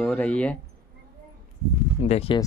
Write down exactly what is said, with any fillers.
हो रही है। देखिए